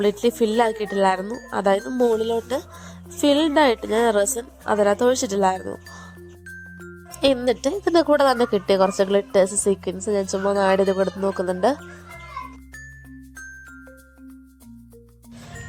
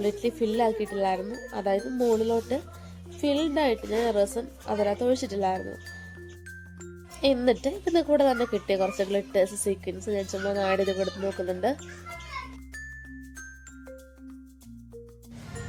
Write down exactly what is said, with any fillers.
Completely ഫില്ലാക്കിയിട്ടില്ലായിരുന്നു. അതായത് മുകളിലോട്ട് ഫിൽഡായിട്ട് ഞാൻ റെസിൻ അതിനകത്ത് ഒഴിച്ചിട്ടില്ലായിരുന്നു. എന്നിട്ട് ഇതിൻ്റെ കൂടെ തന്നെ കിട്ടിയ കുറച്ച് ഗ്ലിറ്റേഴ്സ് സീക്വൻസ് ഞാൻ ചുമ്മാ ഒന്ന് ആഡ് ചെയ്ത് കൊടുത്ത് നോക്കുന്നുണ്ട്.